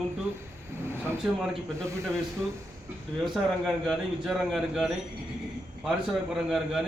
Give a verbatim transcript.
ఉంటూ సంక్షేమానికి పెద్దపీట వేస్తూ వ్యవసాయ రంగానికి కానీ విద్యా రంగానికి కానీ పారిశ్రామిక రంగానికి కానీ